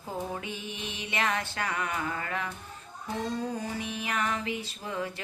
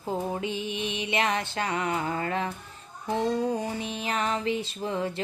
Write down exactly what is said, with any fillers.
फोडिल्या शाळा होऊनिया विश्व